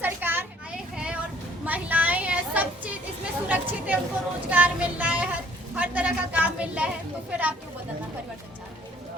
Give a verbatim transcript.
सरकार आए हैं और महिलाएं हैं, सब चीज इसमें सुरक्षित है, उनको रोजगार मिल रहा है, हर हर तरह का काम मिल रहा है, तो फिर आप क्यों बदलना परिवर्तन चाह रहे हैं?